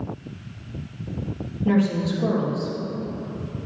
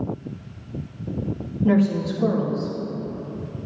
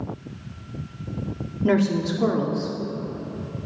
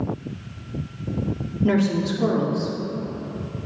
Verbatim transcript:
Nursing squirrels.